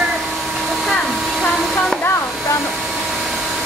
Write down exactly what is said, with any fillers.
Come, come, come down, come.